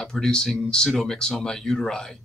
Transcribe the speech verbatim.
producing pseudomyxoma uteri.